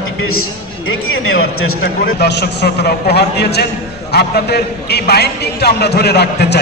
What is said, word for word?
বেশ এগিয়ে নেওয়ার চেষ্টা করে দর্শক শ্রোতারা উপহার দিয়েছেন। আপনাদের এই বাইন্ডিংটা আমরা ধরে রাখতে চাই।